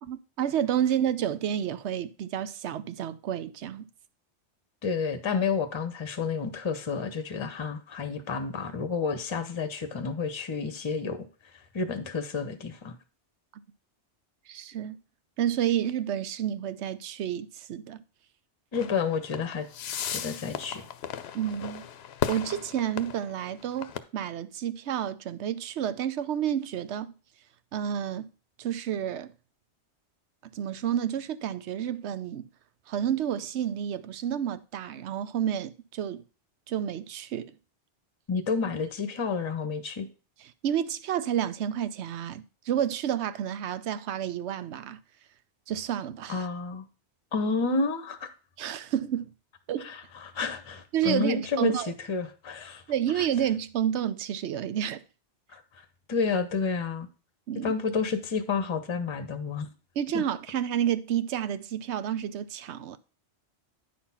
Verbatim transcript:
而且东京的酒店也会比较小，比较贵，这样子。对对，但没有我刚才说那种特色，就觉得还还一般吧。如果我下次再去，可能会去一些有日本特色的地方。是，那所以日本是你会再去一次的。日本我觉得还值得再去。嗯，我之前本来都买了机票准备去了，但是后面觉得，嗯、就是呃怎么说呢，就是感觉日本好像对我吸引力也不是那么大，然后后面就就没去。你都买了机票了，然后没去？因为机票才两千块钱啊，如果去的话，可能还要再花个一万吧，就算了吧，啊啊，就是有点嗯，这么冲动。奇特。对，因为有点冲动，其实有一点。对呀，对呀，一般嗯，不都是计划好再买的吗？因为正好看他那个低价的机票，当时就抢了。